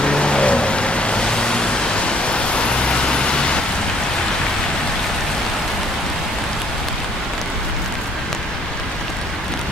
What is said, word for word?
(no speech)